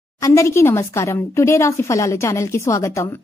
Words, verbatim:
అందరికీ నమస్కారం. టుడే రాశి ఫలాలు ఛానల్ కి స్వాగతం.